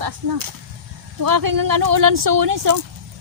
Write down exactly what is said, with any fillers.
Taas na. Yung aking ano, ulan sunis, oh.